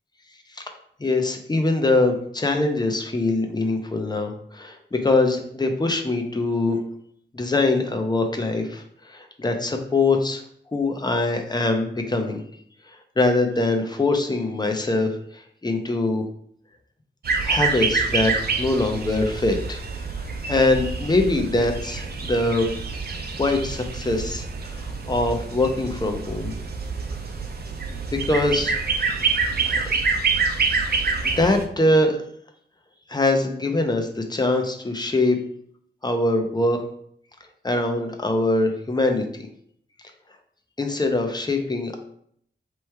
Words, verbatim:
Yes, even the challenges feel meaningful now because they push me to design a work life that supports who I am becoming rather than forcing myself into habits that no longer fit. And maybe that's the quiet success of working from home because that uh, has given us the chance to shape our work around our humanity instead of shaping